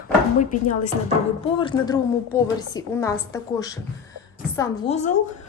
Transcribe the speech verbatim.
Ми піднялись на другий поверх. На другому поверсі у нас також санвузол.